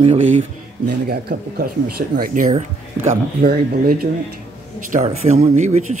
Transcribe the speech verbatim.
We leave, and then I got a couple of customers sitting right there. Got very belligerent, started filming me, which is